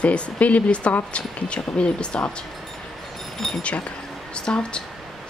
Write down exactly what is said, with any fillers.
This availably stocked. You can check availably stocked. You can check stocked.